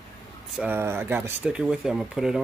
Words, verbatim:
It's, uh, I got a sticker with it. I'm gonna put it on.